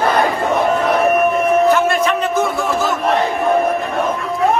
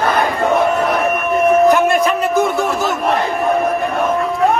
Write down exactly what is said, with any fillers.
সামনে সামনে দূর দূর দূর